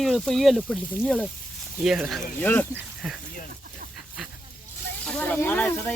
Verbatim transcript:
येळ पडली येळ येळ